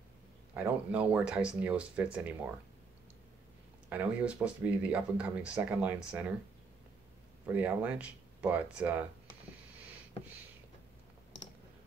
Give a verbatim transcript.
I don't know where Tyson Jost fits anymore. I know he was supposed to be the up-and-coming second-line center for the Avalanche, but uh,